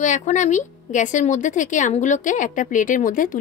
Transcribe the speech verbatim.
তো এখন আমি গ্যাসের মধ্যে থেকে আমগুলোকে একটা প্লেটের মধ্যে